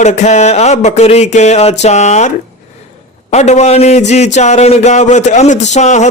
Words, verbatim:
ओळखे आ बकरी के आचार। अडवाणी जी चारण गावत, अमित शाह